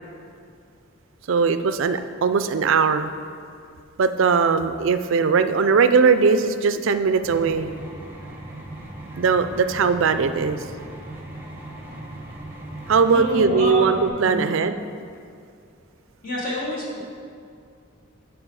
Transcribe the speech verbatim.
So it was an almost an hour. But um, if in reg- on a regular days, it's just ten minutes away. Though that's how bad it is. How about you? Do you want to plan ahead?